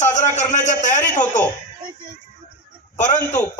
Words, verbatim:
साजरा करण्याच्या तयारीत होतो, परंतु